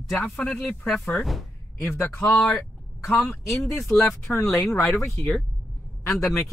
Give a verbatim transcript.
definitely prefer if the car come in this left turn lane right over here and the mechanic